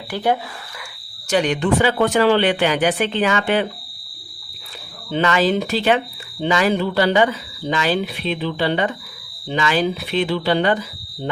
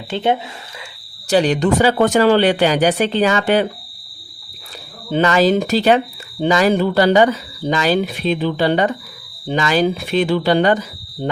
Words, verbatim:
ठीक है। चलिए दूसरा क्वेश्चन हम लोग लेते हैं, जैसे कि यहाँ पे नाइन, ठीक है, नाइन रूट अंडर नाइन फिर रूट अंडर नाइन फिर रूट अंडर